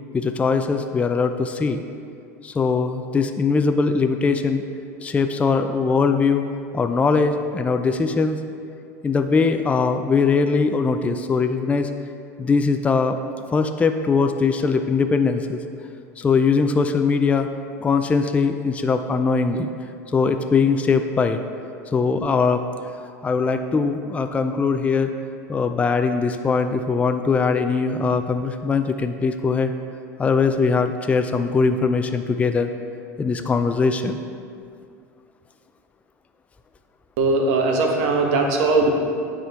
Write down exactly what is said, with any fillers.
with the choices we are allowed to see. So, this invisible limitation shapes our worldview, our knowledge, and our decisions in the way uh, we rarely notice. So, recognize this is the first step towards digital independences. So, using social media consciously instead of unknowingly. So, it's being shaped by it. So, uh, I would like to uh, conclude here uh, by adding this point. If you want to add any uh, conclusion points, you can please go ahead. Otherwise, we have shared some good information together in this conversation. So, uh, as of now, that's all.